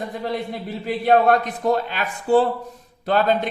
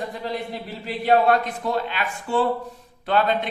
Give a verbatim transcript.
सबसे पहले इसने बिल पे किया होगा किसको, एक्स को, तो आप एंट्री